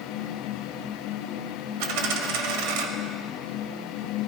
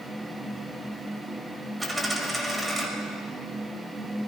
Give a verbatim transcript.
(no speech)